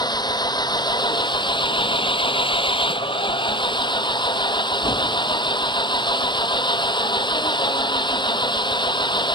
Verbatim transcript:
(no speech)